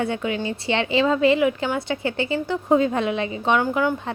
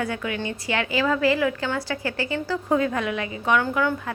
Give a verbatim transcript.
ভাজা করে নিচ্ছি। আর এভাবে লটকা মাছটা খেতে কিন্তু খুবই ভালো লাগে। গরম গরম ভাত